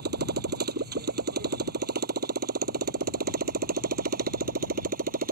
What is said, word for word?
(no speech)